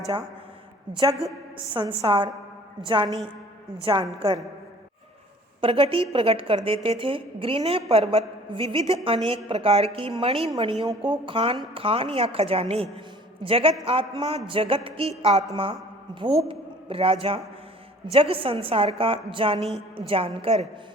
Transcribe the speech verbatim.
जा जग संसार जानी जानकर प्रगति प्रकट कर देते थे। गिरने पर्वत विविध अनेक प्रकार की मणि मणियों को खान खान या खजाने, जगत आत्मा जगत की आत्मा, भूप राजा जग संसार का जानी जानकर